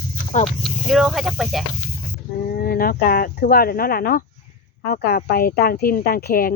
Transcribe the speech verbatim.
บอกยูโรเขาจะไปใช่เออเนาะกะคือว่าเดี๋ยวเนาะล่ะเนาะเอากะไปต่างถิ่นต่างแขง